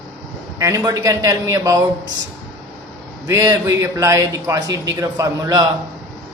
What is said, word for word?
Anybody can tell me about where we apply the Cauchy integral formula